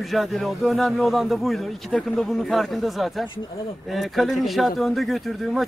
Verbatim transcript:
mücadele oldu. Önemli olan da buydu. İki takım da bunun farkında zaten. E, Kalem İnşaat'ı önde götürdüğü maç